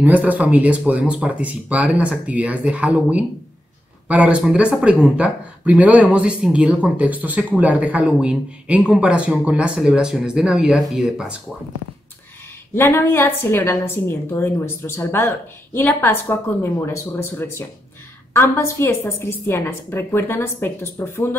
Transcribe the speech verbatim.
En nuestras familias podemos participar en las actividades de Halloween. Para responder a esta pregunta, primero debemos distinguir el contexto secular de Halloween en comparación con las celebraciones de Navidad y de Pascua. La Navidad celebra el nacimiento de nuestro Salvador y la Pascua conmemora su resurrección. Ambas fiestas cristianas recuerdan aspectos profundos